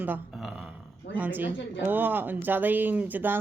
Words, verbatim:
ਦਾ ਹਾਂਜੀ ਉਹ ਜ਼ਿਆਦਾ ਹੀ ਜਿੱਦਾਂ